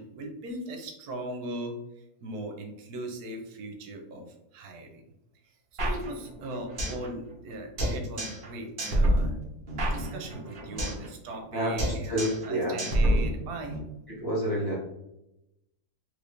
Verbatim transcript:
will build a stronger, more inclusive future of hiring. So it was uh, on. Uh, it was a great uh, discussion with you on this topic. Have a Absolutely, nice day ahead. absolutely. Bye. It was really